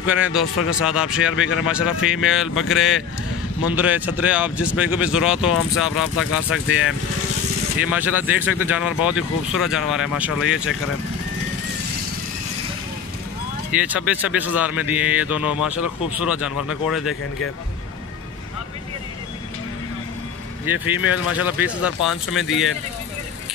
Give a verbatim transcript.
करें दोस्तों के साथ, आप शेयर भी करें। माशाल्लाह फीमेल बकरे मुंदरे छतरे आप जिस भाई को भी ज़रूरत हो हमसे आप रब्ता कर सकते हैं। ये माशाल्लाह देख सकते हैं जानवर बहुत ही खूबसूरत जानवर है माशाल्लाह। ये चेक करें, ये छब्बीस छब्बीस हज़ार में दिए हैं ये दोनों माशाल्लाह खूबसूरत जानवर। नकोड़े देखें इनके। ये फीमेल माशाल्लाह बीस हज़ार पाँच सौ में दिए।